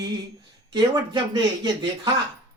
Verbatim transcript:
केवट जब ने ये देखा